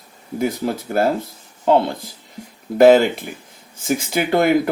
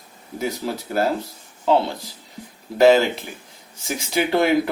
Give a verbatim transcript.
this much grams, how much? Directly sixty-two into